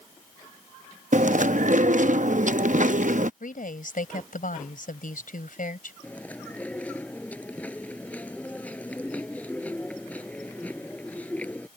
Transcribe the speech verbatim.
Three days they kept the bodies of these two fair children.